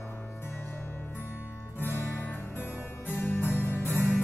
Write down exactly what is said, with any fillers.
(no speech)